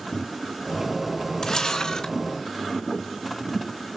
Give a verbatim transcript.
(no speech)